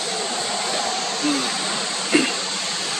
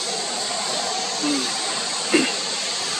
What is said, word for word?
Hmm.